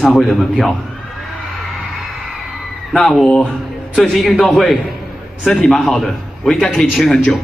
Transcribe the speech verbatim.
唱会的门票。那我最近运动会身体蛮好的，我应该可以签很久。